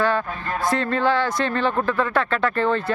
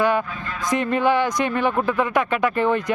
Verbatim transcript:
सेमीला सेमीला कुठं तरी टाका टाका व्हायची